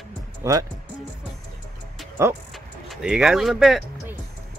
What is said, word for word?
What? Oh, see you guys oh, in a bit. Wait.